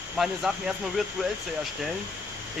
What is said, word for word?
meine Sachen erstmal virtuell zu erstellen.